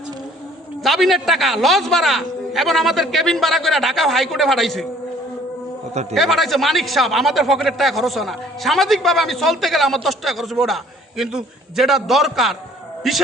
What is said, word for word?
জামিনের টাকা, লজ ভাড়া এবং আমাদের কেবিন ভাড়া করে ঢাকা হাইকোর্টে পাঠাইছে। কে পাঠাইছে? মানিক সাহেব। আমাদের পকেটের টাকা খরচ হয় না। সামাজিকভাবে আমি চলতে গেলে আমার দশ টাকা খরচ ওটা, কিন্তু যেটা দরকার